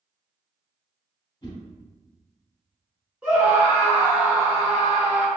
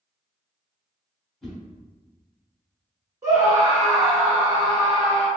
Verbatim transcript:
(no speech)